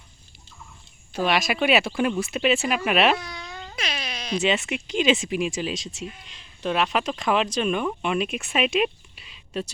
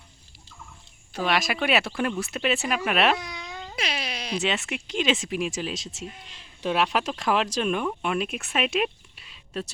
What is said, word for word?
তো আশা করি এতক্ষণে বুঝতে পেরেছেন আপনারা যে আজকে কী রেসিপি নিয়ে চলে এসেছি। তো রাফা তো খাওয়ার জন্য অনেক এক্সাইটেড। তো